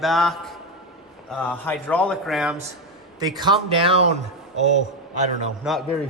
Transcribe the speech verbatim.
back uh, hydraulic rams, they come down, oh, I don't know, not very